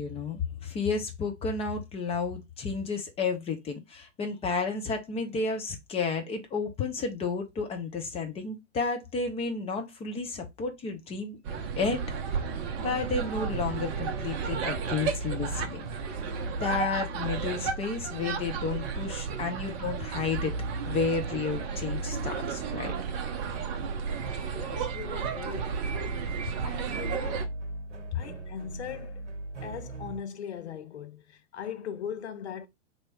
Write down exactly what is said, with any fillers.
You know, fear spoken out loud changes everything. When parents admit they are scared, it opens a door to understanding that they may not fully support your dream yet, but they no longer completely against listening. That middle space where they don't push and you don't hide it, where real change starts, right? I answered as honestly as I could. I told them that